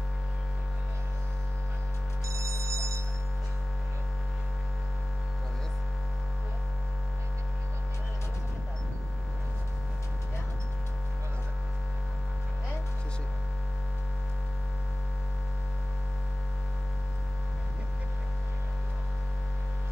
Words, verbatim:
(no speech)